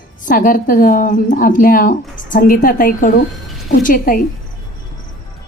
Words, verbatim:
सागर आपल्या संगीताताईकडू कुचेताई